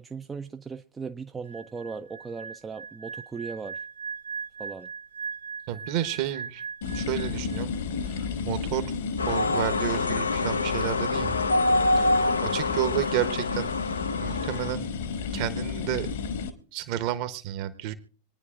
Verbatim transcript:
Çünkü sonuçta trafikte de bir ton motor var. O kadar mesela motokurye var falan. Ya bir de şey şöyle düşünüyorum. Motor o verdiği özgürlük falan bir şeyler de değil mi? Açık yolda gerçekten muhtemelen kendini de sınırlamazsın ya. Düz,